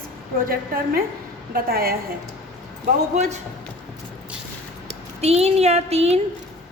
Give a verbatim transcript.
Projector में बताया है। बहुभुज तीन या तीन